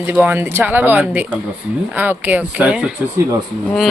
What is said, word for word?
ఇది బాగుంది, చాలా బాగుంది. Okay okay.